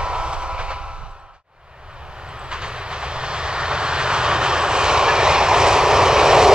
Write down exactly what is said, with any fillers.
(no speech)